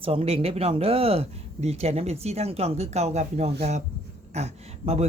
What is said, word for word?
สองเด้งได้พี่น้องเด้อดีใจน้ำเอฟซีทั้งจ่องคือเก่าครับพี่น้องครับอ่ะมาเบิ่ง